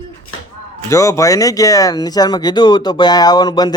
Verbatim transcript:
જો ભાઈ નહીં કે નિશાળમાં કીધું તો ભાઈ અહીંયા આવવાનું બંધ